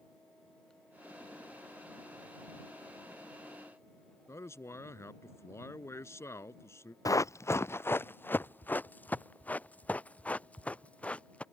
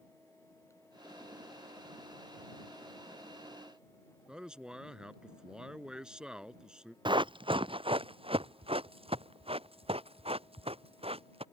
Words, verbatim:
That is why I have to fly away south as soon